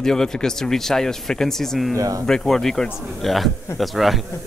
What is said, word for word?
The overclock is to reach higher frequencies and yeah. break world records. Yeah, that's right.